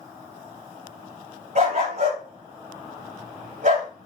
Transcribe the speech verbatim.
(no speech)